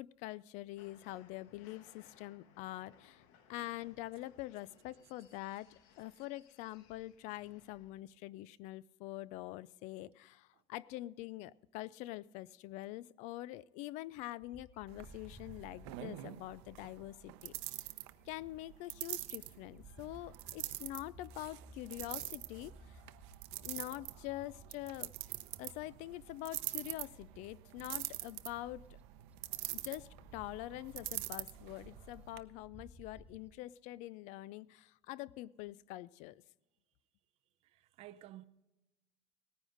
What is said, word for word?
food culture is, how their belief system are, and develop a respect for that. Uh, for example, trying someone's traditional food, or say attending cultural festivals, or even having a conversation like this about the diversity can make a huge difference. So it's not about curiosity, not just uh, uh, so I think it's about curiosity. It's not about just tolerance as a buzzword. It's about how much you are interested in learning other people's cultures. I come